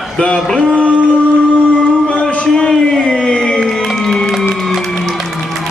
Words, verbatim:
The Blue